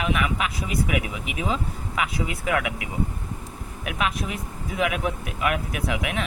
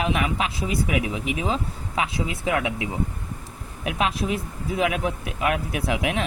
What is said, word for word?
তাহলে আমি পাঁচশো পিস করে দিব, কি দিব, পাঁচশো পিস করে অর্ডার দিব। তাহলে পাঁচশো পিস যদি অর্ডার করতে অর্ডার দিতে চাও, তাই না?